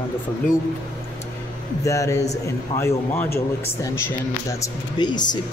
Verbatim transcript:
of a loop. That is an I O module extension that's basically